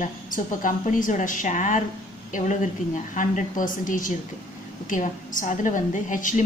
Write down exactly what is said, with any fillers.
So இப்போ கம்பெனிஸோட share எவ்வளவு இருக்குங்க, ஹண்ட்ரட் பர்சன்டேஜ் இருக்கு. ஓகேவா? ஸோ அதில் வந்து ஹெச்